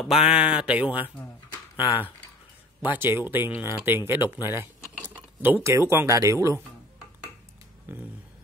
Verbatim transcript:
ba triệu hả? À, ba triệu tiền tiền cái đục này đây. Đủ kiểu con đà điểu luôn. Ừ.